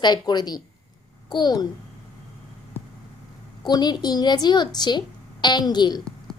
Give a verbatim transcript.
Subscribe করে দিই। কোণ, কোণের ইংরেজি হচ্ছে অ্যাঙ্গেল।